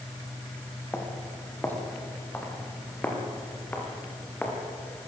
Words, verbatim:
(no speech)